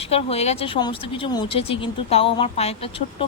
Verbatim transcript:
পরিষ্কার হয়ে গেছে, সমস্ত কিছু মুছেছি, কিন্তু তাও আমার পায়ে একটা ছোট্ট